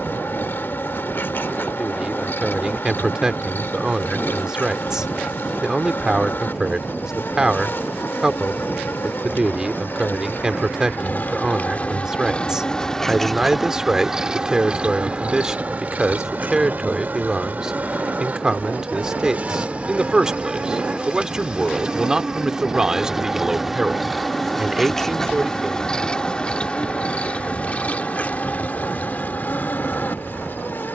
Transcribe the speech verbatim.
Duty of guarding and protecting the owner and his rights. The only power conferred is the power coupled with the duty of guarding and protecting the owner and his rights. I deny this right to the territorial condition because the territory belongs in common to the states. In the first place, the Western world will not permit the rise of the yellow peril. In eighteen forty-eight,